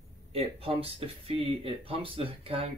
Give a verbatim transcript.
it pumps the feed, it pumps the